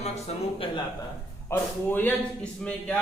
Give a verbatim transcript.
समूह कहलाता है। और OH इसमें क्या